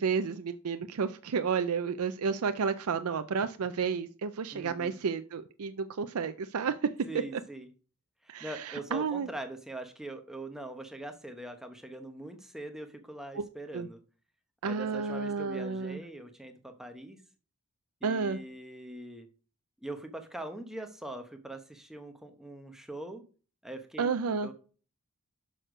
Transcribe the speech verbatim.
vezes, menino, que eu fiquei olha, eu eu eu sou aquela que fala: "Não, a próxima vez eu vou chegar mais Uhum. cedo", e não consegue, sabe. Sim, sim. Não, eu sou ao Ai. contrário, assim, eu acho que eu eu não, eu vou chegar cedo, aí eu acabo chegando muito cedo e eu fico lá esperando. Aí dessa última vez que eu Ah. viajei, eu tinha ido pra Paris, Hã. e e eu fui pra ficar um dia só, eu fui pra assistir um con um show, aí eu fiquei Aham. eu